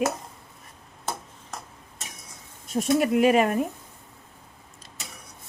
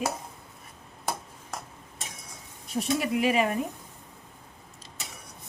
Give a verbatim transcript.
ते शोषून घेतलेले रव्याने